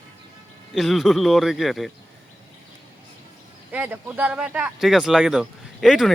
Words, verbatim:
লোরে কে রে? ঠিক আছে লাগিয়ে দাও। এইটু